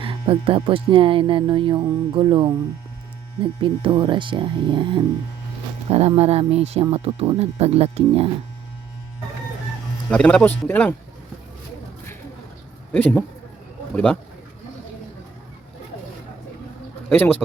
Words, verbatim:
Pagtapos niya, inano yung gulong, nagpintura siya. Ayan. Para marami siyang matutunan paglaki niya. Lapit na matapos. Kunti na lang. Ayusin mo. O diba? Ayusin mo.